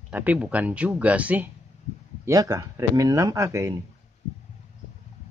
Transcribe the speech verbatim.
Tapi bukan juga sih. Ya kah? Redmi enam A kayak ini.